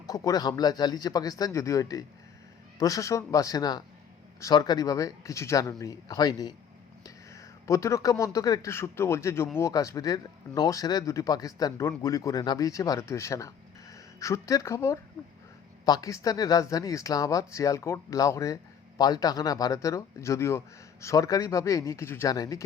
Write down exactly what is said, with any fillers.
লক্ষ্য করে হামলা চালিয়েছে পাকিস্তান, যদিও এটি প্রশাসন বা সেনা সরকারিভাবে কিছু জানানি হয়নি। প্রতিরক্ষা মন্ত্রকের একটি সূত্র বলছে জম্মু ও কাশ্মীরের নৌসেনায় দুটি পাকিস্তান ড্রোন গুলি করে নামিয়েছে ভারতীয় সেনা। সূত্রের খবর, পাকিস্তানের রাজধানী ইসলামাবাদ, সিয়ালকোট, লাহোরে পাল্টা হানা ভারতেরও, যদিও সরকারিভাবে এ নিয়ে কিছু জানায়নি।